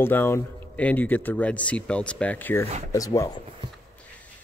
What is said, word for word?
down, and you get the red seat belts back here as well.